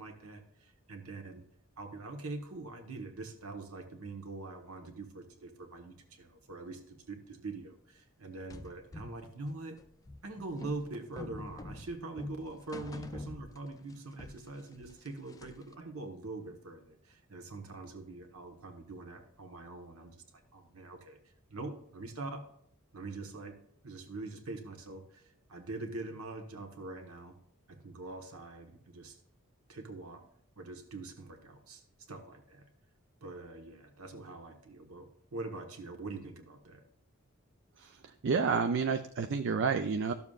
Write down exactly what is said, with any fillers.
like that. And then I'll be like, okay, cool, I did it. This that was like the main goal I wanted to do for today for my YouTube channel, for at least this, this video. And then, but I'm like, you know what? I can go a little bit further on. I should probably go up for a week or something, or probably do some exercise and just take a little break. But I can go a little bit further. And sometimes it'll be, I'll probably be doing that on my own. I'm just like, oh man, okay, nope. Let me stop. Let me just like, just really just pace myself. I did a good amount of job for right now. I can go outside and just take a walk or just do some workouts, stuff like that. But uh, yeah, that's how I feel. But what about you? What do you think about that? Yeah, I mean, I, I think you're right, you know.